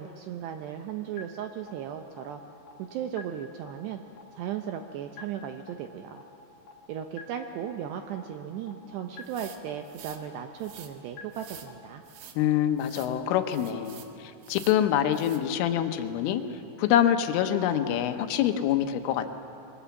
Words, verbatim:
순간을 한 줄로 써주세요처럼 구체적으로 요청하면 자연스럽게 참여가 유도되고요. 이렇게 짧고 명확한 질문이 처음 시도할 때 부담을 낮춰주는데 효과적입니다. 음, 맞아. 그렇겠네. 지금 말해준 미션형 질문이 부담을 줄여준다는 게 확실히 도움이 될 것 같아.